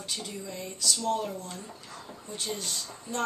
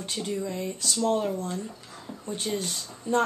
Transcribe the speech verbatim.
to do a smaller one, which is not